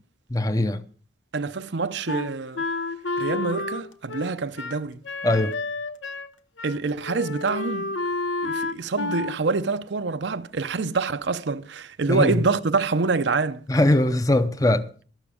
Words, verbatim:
ده حقيقة. انا في في ماتش آه، ريال مايوركا قبلها كان في الدوري. ايوه. ال- الحارس بتاعهم في- صد حوالي ثلاث كور ورا بعض، الحارس ضحك اصلا، اللي هو ايه ايوه. الضغط ده، ارحمونا يا جدعان. ايوه بالظبط فعلا.